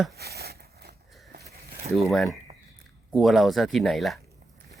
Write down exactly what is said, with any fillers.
ดูมันกลัวเราซะที่ไหนล่ะ